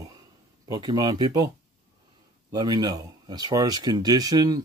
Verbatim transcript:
Pokemon people, let me know. As far as condition,